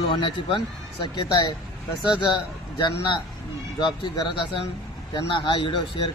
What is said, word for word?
होण्याची पण शक्यता आहे। तसंच ज्यांना जॉबची गरज असेल त्यांना हा व्हिडिओ शेअर